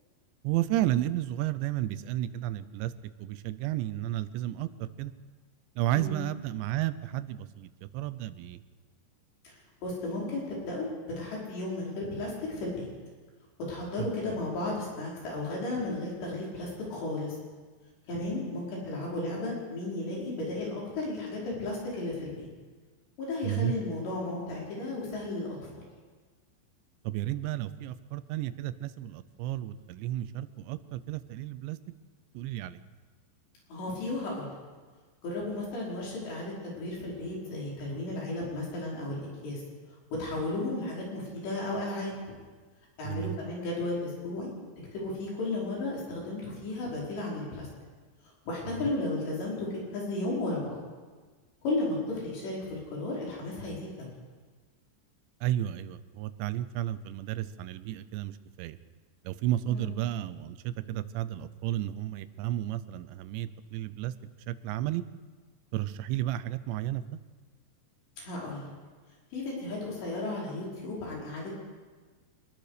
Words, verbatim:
هو فعلًا ابني الصغير دايمًا بيسألني كده عن البلاستيك وبيشجعني إن أنا ألتزم أكتر كده، لو عايز بقى إمم. أبدأ معاه بتحدي بسيط، يا ترى أبدأ بإيه؟ بُص، ممكن تبدأوا بتحدي يوم من غير بلاستيك في البيت، وتحضّروا كده مع بعض سناكس أو غدا من غير تغليف بلاستيك خالص. كمان ممكن تلعبوا لعبة مين يلاقي بدائل أكتر للحاجات البلاستيك اللي في البيت، وده هيخلّي اهم. الموضوع ممتع كده وسهل للأطفال. طب يا ريت بقى لو في أفكار تانية كده تناسب الأطفال وتخلّيهم يشاركوا أكتر كده في تقليل البلاستيك تقولي لي عليها. هو في وهاقول لك، جرّبوا مثلًا ورشة إعادة تدوير في البيت زي تلوين العلب مثلًا أو الأكياس، وتحوّلوهم لحاجات مفيدة أو ألعاب. اعملوا جميل. كمان جدول أسبوعي تكتبوا فيه كل مرة استخدمتوا فيها بديل عن البلاستيك، واحتفلوا لو التزمتوا ك- كذا يوم ورا بعض. كل ما الطفل يشارك في القرار الحماس هيزيد قوي. أيوه، أيوه، هو التعليم فعلًا في المدارس عن البيئة كده مش كفاية، لو في مصادر مم. بقى وأنشطة كده تساعد الأطفال إن هم يفهموا مثلًا أهمية تقليل البلاستيك بشكل عملي، ترشحي لي بقى حاجات معينة في ده؟ هقولك، في فيديوهات قصيرة على يوتيوب عن إعادة